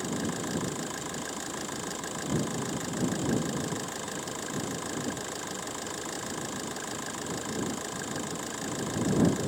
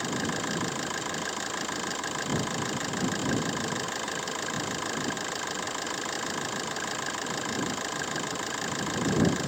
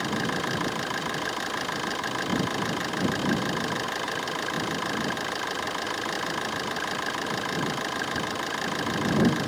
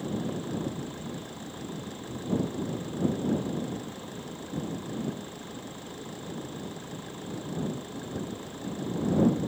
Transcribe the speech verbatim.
(no speech)